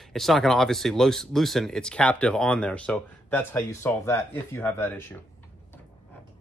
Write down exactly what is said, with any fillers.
it's not going to obviously lo loosen its captive on there. So that's how you solve that if you have that issue.